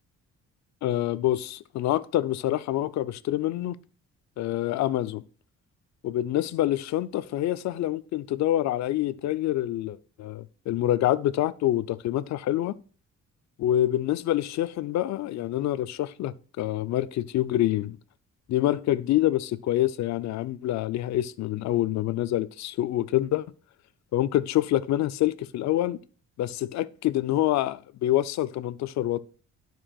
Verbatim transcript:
أه بص، انا اكتر بصراحة موقع بشتري منه أه امازون. وبالنسبة للشنطة فهي سهلة، ممكن تدور على اي تاجر ال- آه، المراجعات بتاعته وتقييماتها حلوة. وبالنسبة للشاحن بقى، يعني انا ارشح لك آه، ماركة يو جرين. دي ماركة جديدة بس كويسة، يعني عاملة ليها اسم من اول ما نزلت السوق وكده. فممكن تشوف لك منها سلك في الاول، بس اتأكد ان هو بيوصل تمنتاشر واط.